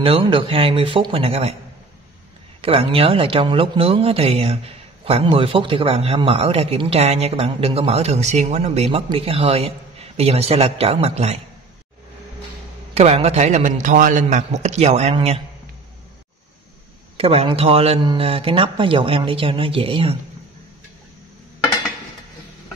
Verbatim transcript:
Nướng được hai mươi phút rồi nè các bạn. Các bạn nhớ là trong lúc nướng thì khoảng mười phút thì các bạn hãy mở ra kiểm tra nha các bạn. Đừng có mở thường xuyên quá, nó bị mất đi cái hơi á. Bây giờ mình sẽ lật trở mặt lại. Các bạn có thể là mình thoa lên mặt một ít dầu ăn nha. Các bạn thoa lên cái nắp dầu ăn để cho nó dễ hơn.